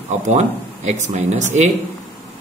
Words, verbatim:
upon x minus a.